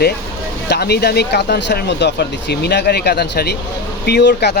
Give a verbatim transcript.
দামি দামি কাতান শাড়ির মধ্যে অফার দিচ্ছি। মিনাকারি কাতান শাড়ি, পিওর কাতান